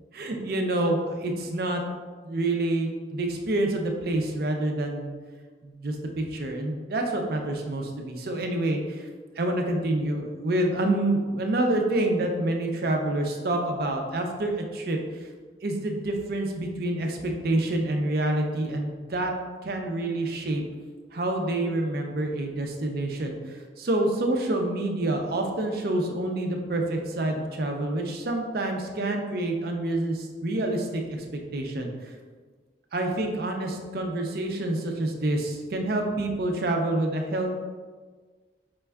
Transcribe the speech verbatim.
you know, it's not really the experience of the place rather than just the picture, and that's what matters most to me. So anyway, I want to continue with um, another thing that many travelers talk about after a trip is the difference between expectation and reality, and that can really shape how they remember a destination. So social media often shows only the perfect side of travel, which sometimes can create unrealistic expectation. I think honest conversations such as this can help people travel with a health